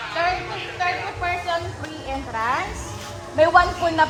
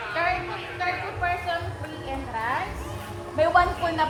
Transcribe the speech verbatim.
thirty per person free entrance. May one full na